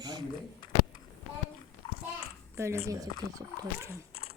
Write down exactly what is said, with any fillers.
Böyle gezip gezip duracağım.